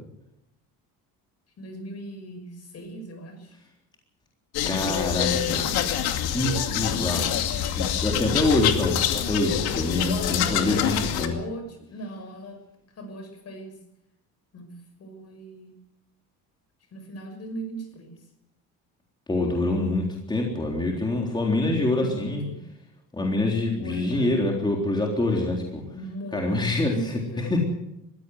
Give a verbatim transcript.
Em dois mil e seis, eu acho. Cara, já tem até hoje, então. Não, ela acabou, acho que faz. Não foi. Acho que no final de dois mil e vinte e três. Pô, durou muito tempo. É meio que um, foi uma mina de ouro, assim. Uma mina de, de dinheiro, né? Pro, pros atores, né? Tipo, cara, imagina.